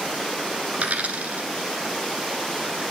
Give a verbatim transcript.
(no speech)